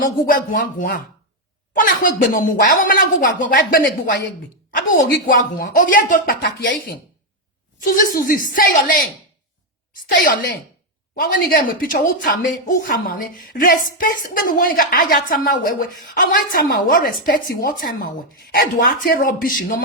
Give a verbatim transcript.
mon gugwa gwa gwa pona ko gbe no mu wa e mana gugwa gwa wa gbe ne gugwa ye gbe abi wo ri gwa gwa o vie to pataki ya ihin Suzy Suzy stay your lane stay your lane wa when you get my picture u tame u hamame respect when when you get ayata ma wewe I want time ma respect you what time ma we e do ate rubbish no